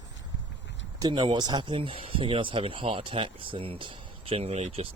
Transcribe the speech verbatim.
Didn't know what was happening, thinking I was having heart attacks and generally just